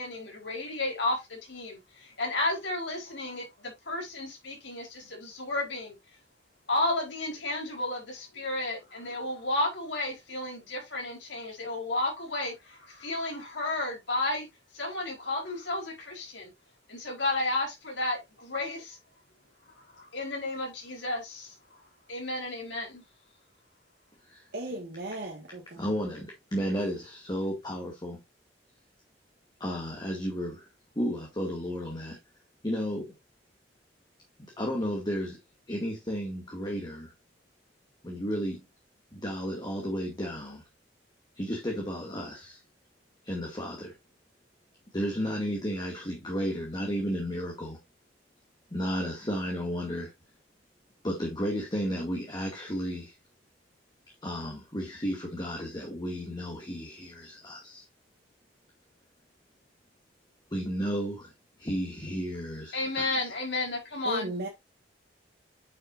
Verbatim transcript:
would radiate off the team. And as they're listening, it, the person speaking is just absorbing all of the intangible of the Spirit, and they will walk away feeling different and changed. They will walk away feeling heard by someone who called themselves a Christian. And so, God, I ask for that grace in the name of Jesus. Amen and amen. Amen. Okay. I want to, man, that is so powerful. Uh, as you were, ooh, I felt the Lord on that. You know, I don't know if there's anything greater when you really dial it all the way down. You just think about us and the Father. There's not anything actually greater, not even a miracle, not a sign or wonder, but the greatest thing that we actually um, receive from God is that we know He hears us. We know He hears Amen. Us. Amen. Now come on. Amen.